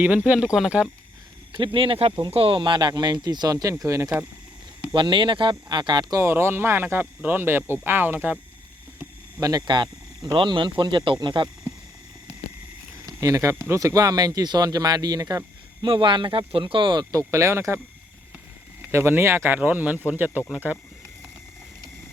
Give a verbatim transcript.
เพื่อนๆทุกคนนะครับคลิปนี้นะครับผมก็มาดักแมงจีซอนเช่นเคยนะครับวันนี้นะครับอากาศก็ร้อนมากนะครับร้อนแบบอบอ้าวนะครับบรรยากาศร้อนเหมือนฝนจะตกนะครับนี่นะครับรู้สึกว่าแมงจีซอนจะมาดีนะครับเมื่อวานนะครับฝนก็ตกไปแล้วนะครับแต่วันนี้อากาศร้อนเหมือนฝนจะตกนะครับ